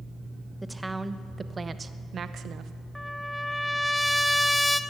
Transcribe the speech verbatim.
The town, the plant, Maxineuf.